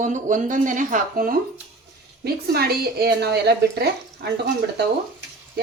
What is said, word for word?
ಒಂದು ಒಂದೊಂದೇ ಹಾಕೋನು ಮಿಕ್ಸ್ ಮಾಡಿ ನಾವೆಲ್ಲ ಬಿಟ್ಟರೆ ಅಂಟ್ಕೊಂಡು ಬಿಡ್ತಾವು.